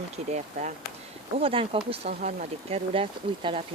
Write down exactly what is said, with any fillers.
Kirépen. Óvodánk a huszonharmadik kerület, Újtelepi